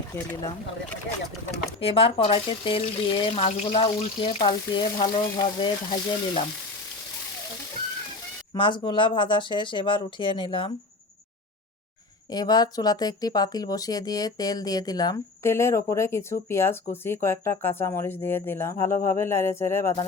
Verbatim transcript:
দিয়ে দিলাম। এবার কড়াইতে তেল দিয়ে মাছগুলা উল্টিয়ে পাল্টিয়ে ভালোভাবে ভেজে নিলাম। মাছগুলা ভাজা শেষ, এবার উঠিয়ে নিলাম। এবার চুলাতে একটি পাতিল বসিয়ে দিয়ে তেল দিয়ে দিলাম। তেলের ওপরে কিছু পেঁয়াজ কুচি, কয়েকটা কাঁচামরিচ দিয়ে দিলাম। ভালোভাবে নেড়ে চেড়ে বাদামি